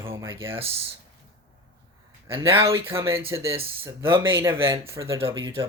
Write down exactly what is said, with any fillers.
home, I guess. And now we come into this, the main event for the W W